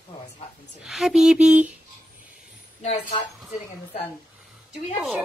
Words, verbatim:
Oh, it's hot from sitting. Hi, baby. No, it's hot sitting in the sun. Do we have sugar?